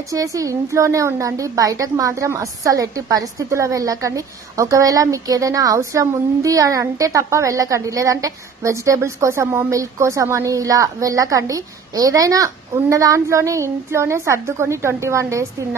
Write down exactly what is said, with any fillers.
దయచేసి ఇంట్లోనే ఉండండి, బయటకు మాత్రం అస్సలు ఎట్టి పరిస్థితుల్లో వెళ్ళకండి. ఒకవేళ మీకు ఏదైనా అవసరం ఉంది అని అంటే తప్ప వెళ్ళకండి, లేదంటే వెజిటేబుల్స్ కోసమో మిల్క్ కోసం అని ఇలా వెళ్ళకండి. ఏదైనా ఉన్న దాంట్లోనే ఇంట్లోనే సర్దుకొని ట్వంటీ వన్ డేస్ తిన్నా